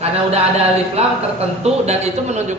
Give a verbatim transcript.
Karena udah ada alif lam tertentu dan itu menunjukkan